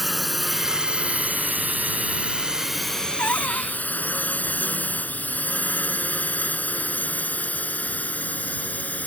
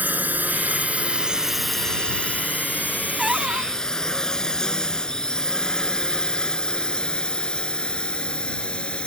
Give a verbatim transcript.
(no speech)